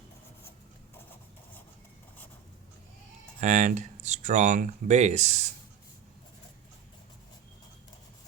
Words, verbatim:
and strong base.